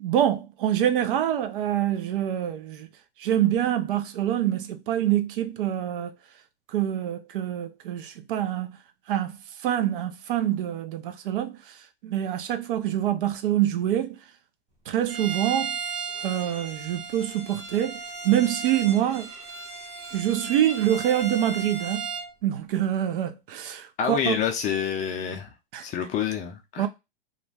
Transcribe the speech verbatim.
Bon, en général, heu, je je j'aime bien Barcelone, mais c'est pas une équipe, heu, que que que je suis pas un un fan un fan de de Barcelone. Mais à chaque fois que je vois Barcelone jouer, très souvent, heu, je peux supporter, même si moi, je suis le Real de Madrid, hein. Donc heu, Ah quand oui, là c'est c'est l'opposé, ouais.